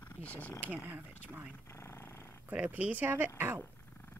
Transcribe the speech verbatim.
He says you can't have it. It's mine. Could I please have it? Ow.